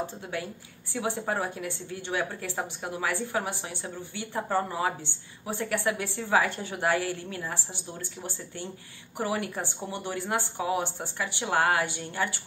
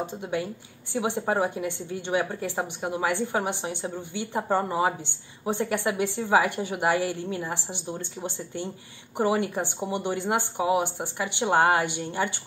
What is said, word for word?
Tudo bem? Se você parou aqui nesse vídeo é porque está buscando mais informações sobre o Vita Pro Nobis. Você quer saber se vai te ajudar a eliminar essas dores que você tem crônicas, como dores nas costas, cartilagem, articulação.